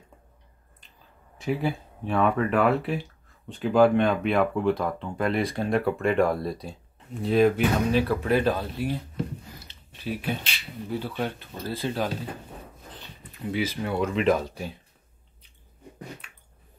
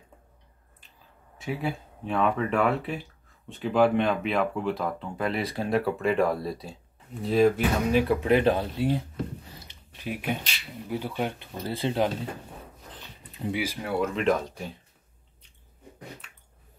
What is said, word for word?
ठीक है, यहाँ पे डाल के उसके बाद मैं अभी आपको बताता हूँ। पहले इसके अंदर कपड़े डाल देते हैं। ये अभी हमने कपड़े डाल दिए, ठीक है। अभी तो खैर थोड़े से डाल दें, अभी इसमें और भी डालते हैं।